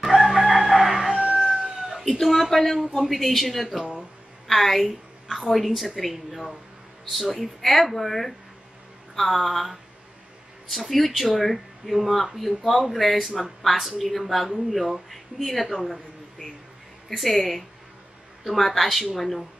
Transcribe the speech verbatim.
Ito nga palang computation na to ay according sa train law. So, if ever, uh, sa future, yung, mga, yung Congress mag-pass uli ng bagong law, hindi na ito ang gagamitin. Kasi, tumataas yung ano,